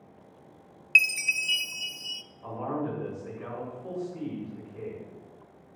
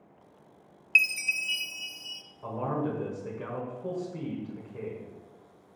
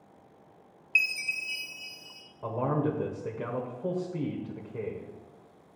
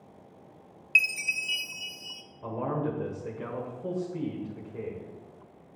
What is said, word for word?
Alarmed at this, they galloped full speed to the cave.